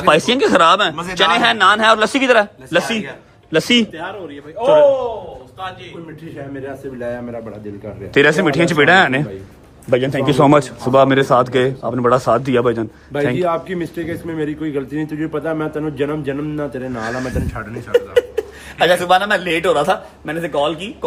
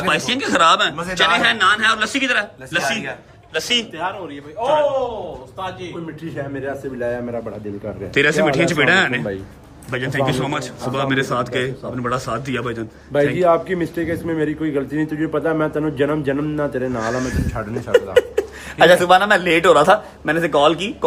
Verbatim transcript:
Spicy के खराब है, चने हैं, नान है और लस्सी की तरह लस्सी लस्सी तैयार हो रही है भाई। ओ उस्ताद जी कोई मिठी है मेरे से भी लाया, मेरा बड़ा दिल कर रहा है। तेरे से मिठी चपेड़ा है ने भाईजान, थैंक यू सो मच। सुबह मेरे साथ गए, आपने बड़ा साथ दिया भाईजान। भाई जी आपकी मिस्टेक है, इसमें मेरी कोई गलती नहीं। तुझे पता है मैं तेन जन्म जन्म ना तेरे नाल मैं तेन छड़ नहीं सकता। अच्छा सुबह ना मैं लेट हो रहा था, मैंने से कॉल की